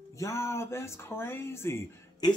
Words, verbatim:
Y'all, that's crazy.